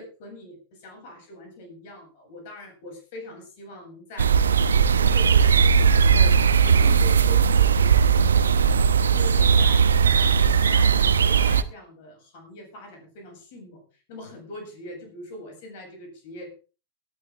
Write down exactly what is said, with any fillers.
和你的想法是完全一样的。我当然我是非常希望能在这样的行业发展的非常迅猛。那么很多职业，就比如说我现在这个职业